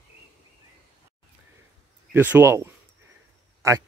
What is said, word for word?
Pessoal, aqui